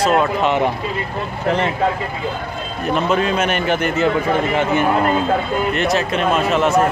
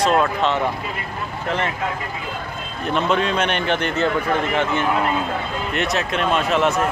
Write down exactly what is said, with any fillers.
सौ अठारह। चलें, ये नंबर भी मैंने इनका दे दिया, बछड़े दिखा दिए। ये चेक करें माशाल्लाह से।